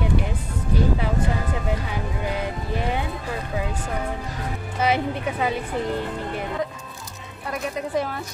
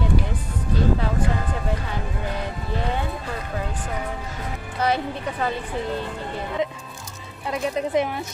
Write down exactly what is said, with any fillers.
It is eight thousand seven hundred yen per person. Uh, hindi kasali si Miguel. Aragete ko sa mga